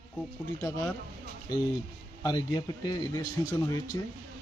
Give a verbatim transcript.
কোটি টাকার এই আর এডিয়া পেটে এদের স্যাংশন হয়েছে।